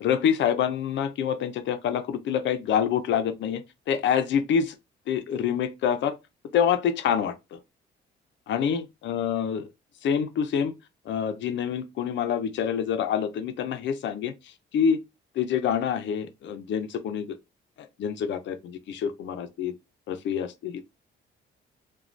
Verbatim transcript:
रफी साहेबांना किंवा त्यांच्या त्या कलाकृतीला काही गालबोट लागत नाहीये. ते ॲज इट इज ते रिमेक करतात. तर तेव्हा ते छान वाटतं. आणि अ, सेम टू सेम अ, जी नवीन कोणी मला विचारायला जर आलं, तर मी त्यांना हेच सांगेन, की ते जे गाणं आहे अ, ज्यांचं कोणी ग ज्यांचं गातायत म्हणजे किशोर कुमार असतील, रफी असतील